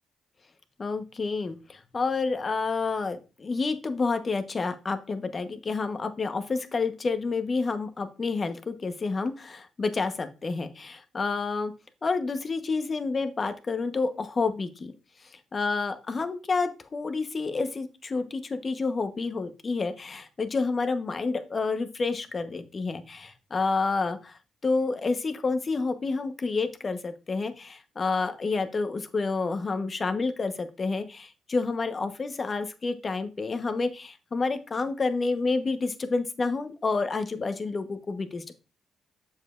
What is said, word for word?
Okay. और अ, ये तो बहुत ही अच्छा आपने बताया कि, कि हम अपने ऑफिस कल्चर में भी हम अपनी हेल्थ को कैसे हम बचा सकते हैं। अ, और दूसरी चीज़ मैं बात करूँ तो हॉबी की। अ, हम क्या थोड़ी-सी ऐसी छोटी-छोटी जो हॉबी होती है, जो हमारा माइंड अ, रिफ्रेश कर देती है। अ, तो ऐसी कौन-सी हॉबी हम क्रिएट कर सकते हैं, अ, या तो उसको हम शामिल कर सकते हैं, जो हमारे ऑफ़िस आवर्स के टाइम पे हमें हमारे काम करने में भी डिस्टर्बेंस ना हो और आजू-बाजू लोगों को भी डिस्टर्ब